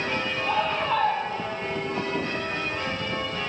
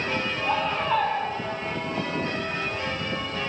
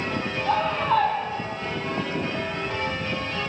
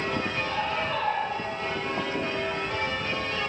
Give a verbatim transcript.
(no speech)